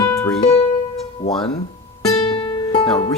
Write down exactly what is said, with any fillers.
three, one. Now